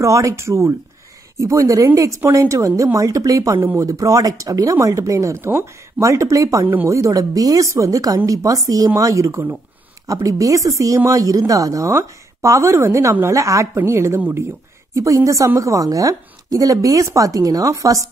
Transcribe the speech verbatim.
Product rule. இப்போ இந்த ரெண்டு எக்ஸ்போனன்ட் வந்து மல்டிப்ளை பண்ணும்போது, ப்ராடக்ட் அப்படின்னா மல்டிப்ளைன்னு அர்த்தம், மல்டிப்ளை பண்ணும்போது இதோட பேஸ் வந்து கண்டிப்பா சேமா இருக்கணும். அப்படி பேஸ் சேமா இருந்தாதான் பவர் வந்து நம்மளால ஆட் பண்ணி எழுத முடியும். இப்போ இந்த சம்முக்கு வாங்க. இதுல பேஸ் பாத்தீங்கன்னா ஃபர்ஸ்ட்